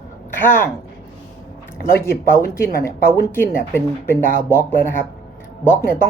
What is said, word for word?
ข้างเราหยิบเปาวุ้นจิ้นมาเนี่ยเปาวุ้นจิ้นเนี่ยเป็นเป็นดาวบล็อกแล้วนะครับบล็อกเนี่ยต้อง